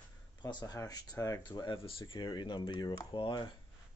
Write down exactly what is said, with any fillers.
plus a hashtag to whatever security number you require.